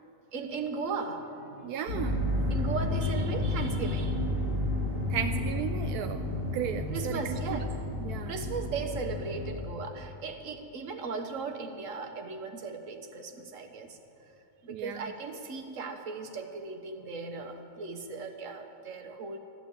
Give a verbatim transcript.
In in Goa, Yeah, in Goa they celebrate Thanksgiving. Thanksgiving, uh, cra- sorry, Christmas, Christmas. yes. Yeah, Christmas they celebrate in Goa. It, it, even all throughout India, everyone celebrates Christmas, I guess, because yeah, I can see cafes decorating their uh, place, uh, ca- their whole